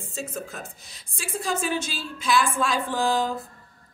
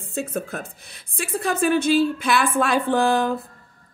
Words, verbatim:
Six of Cups. Six of Cups energy, past life love.